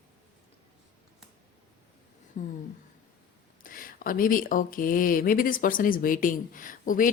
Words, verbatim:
Hmm. Or maybe, okay, maybe this person is waiting. वो wait